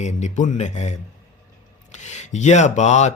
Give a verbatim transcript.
निपुण है। यह बात